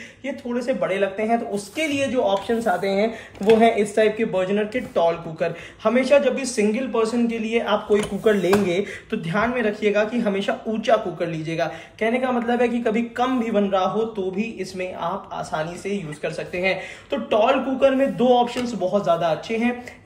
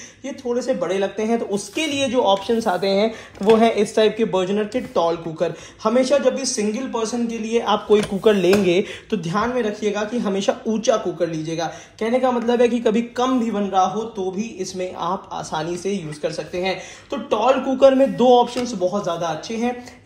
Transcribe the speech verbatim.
ये थोड़े से बड़े लगते हैं, तो उसके लिए जो ऑप्शंस आते हैं वो है इस टाइप के बर्जनर के टॉल कुकर। हमेशा जब भी सिंगल पर्सन के लिए आप कोई कुकर लेंगे तो ध्यान में रखिएगा कि हमेशा ऊंचा कुकर लीजिएगा। कहने का मतलब है कि कभी कम भी बन रहा हो तो भी इसमें आप आसानी से यूज कर सकते हैं। तो टॉल कुकर में दो ऑप्शंस बहुत ज्यादा अच्छे हैं।